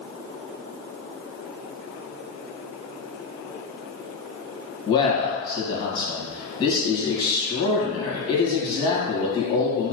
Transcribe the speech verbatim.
"Well," said the huntsman, "this is extraordinary. It is exactly what the old woman